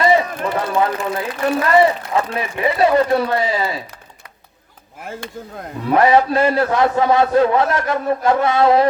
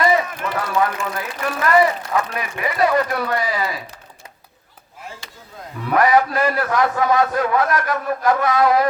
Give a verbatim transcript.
मुसलमान को नहीं चुन रहे, अपने बेटे को चुन रहे हैं। मैं अपने निषाद समाज से वादा कर कर रहा हूँ